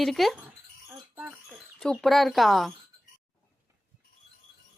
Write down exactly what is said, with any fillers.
இருக்கு சூப்பரா இருக்கா